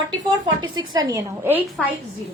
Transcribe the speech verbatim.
forty four forty six টা নিয়ে নাও eight five zero